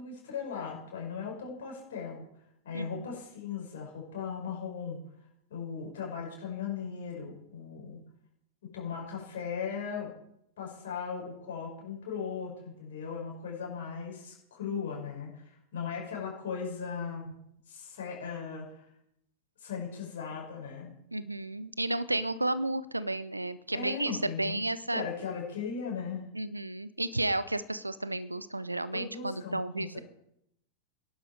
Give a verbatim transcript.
o estrelato, aí não é o tom pastel. Aí é roupa cinza, roupa marrom, o, o trabalho de caminhoneiro, o, o tomar café, passar o copo um pro outro, entendeu? É uma coisa mais crua, né? Não é aquela coisa se- ah, sanitizada, né? Uhum. E não tem o glamour também, né? Porque é É, bem não isso, é tem bem glamour, que essa. era o que ela queria, né? Uhum. E que é o que as pessoas também buscam, geralmente, quando Buscam, estão com vivendo.